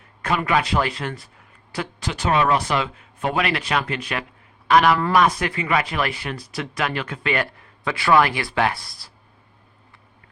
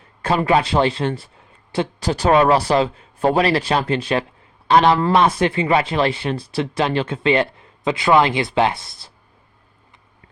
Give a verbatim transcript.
congratulations to, to Toro Rosso for winning the championship, and a massive congratulations to Daniel Kvyat for trying his best.